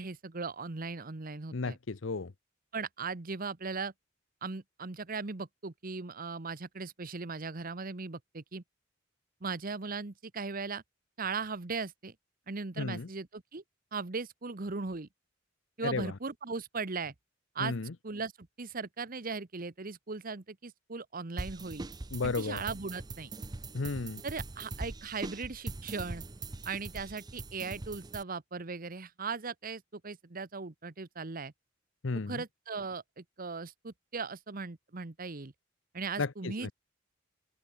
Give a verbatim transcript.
हे सगळं online, online होतंय. नक्कीच. हो. पण आज जेव्हा आपल्याला आम आमच्याकडे आम्ही बघतो, की अ, माझ्याकडे स्पेशली माझ्या घरामध्ये मी बघते, की माझ्या मुलांची काही वेळेला शाळा हाल्फ डे असते आणि नंतर हं. मेसेज येतो, की हाल्फ डे स्कूल घरून होईल किंवा अरे वाह! भरपूर पाऊस पडलाय. आज हं. स्कूलला सुट्टी सरकारने जाहीर केली आहे, तरी स्कूल सांगतं, की स्कूल ऑनलाईन होईल. पण ती बरोबर. शाळा बुडत नाही. हं. तर हा एक हायब्रिड शिक्षण आणि त्यासाठी एआय टूल्सचा वापर वगैरे हा जा काही जो काही सध्याचा अल्टरनेटिव्ह चाललाय, तो हं. खरंच अ, एक अ, स्तुत्य असं म्हण म्हणता येईल आणि आज नक्कीच, तुम्ही नक्की.